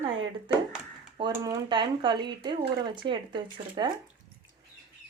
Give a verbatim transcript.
நான் எடுத்து ஒரு மூணு டைம் கழுவிட்டு ஊற வச்சு எடுத்து வச்சுருக்கேன்.